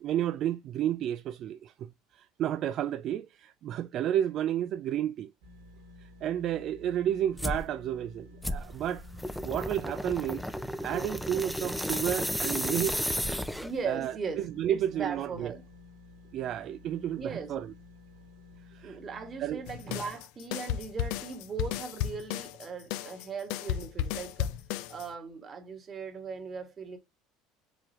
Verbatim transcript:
when you drink green tea especially, not all the tea, but calories burning is a green tea, and uh, uh, reducing fat absorption. Uh, but what will happen means adding too much of sugar and milk, uh, Yes, these yes, it's benefits you will bad not for get. health. Yeah, it, it will bad Yes, for you. as you said, And like black tea and ginger tea both have really uh, uh, health benefits. Like uh, um, as you said, when you are feeling